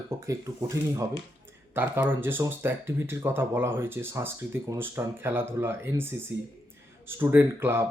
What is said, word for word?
পক্ষে একটু কঠিনই হবে। তার কারণ যে সমস্ত অ্যাক্টিভিটির কথা বলা হয়েছে, সাংস্কৃতিক অনুষ্ঠান, খেলাধুলা, এনসিসি, স্টুডেন্ট ক্লাব,